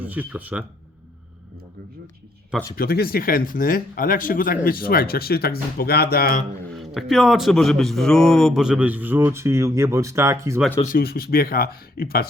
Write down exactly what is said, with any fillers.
Wrzucisz, Piotrze? Mogę wrzucić. Patrzcie, Piotrek jest niechętny, ale jak się go tak wiecie, słuchajcie, jak się tak z nim pogada, tak Piotrze, może byś wrzucił, może byś wrzucił, nie bądź taki, zobaczcie, on się już uśmiecha i patrz.